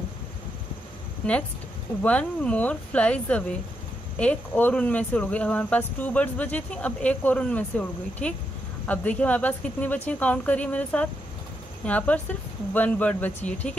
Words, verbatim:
Next one more flies away, एक और उनमें से उड़ गई। हमारे पास टू बर्ड्स बचे थे, अब एक और उनमें से उड़ गई। ठीक, अब देखिए हमारे पास कितनी बची है, काउंट करिए मेरे साथ। यहाँ पर सिर्फ वन बर्ड बची है। ठीक है,